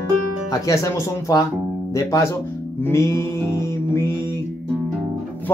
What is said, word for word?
Aquí hacemos un fa, de paso, mi, mi,